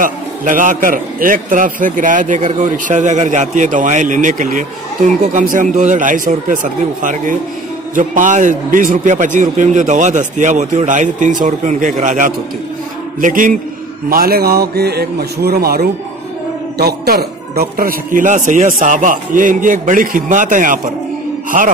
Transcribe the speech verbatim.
लगाकर एक तरफ से किराया देकर के वो रिक्शा से अगर जाती है दवाएं लेने के लिए तो उनको कम से कम दो से ढाई सौ रुपये सर्दी बुखार के जो पाँच बीस रुपया पच्चीस रुपये में जो दवा दस्तियाब होती है वो ढाई से तीन सौ रुपये उनके अखराजात होते हैं। लेकिन मालेगांव के एक मशहूर मारूफ डॉक्टर डॉक्टर शकीला सैयद साहबा, ये इनकी एक बड़ी खिदमत है यहाँ पर। हर